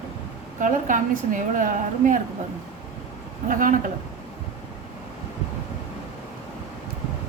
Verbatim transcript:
Colour combination எவ்வளோ அருமையாக இருக்குது பாருங்கள், அழகான கலர்.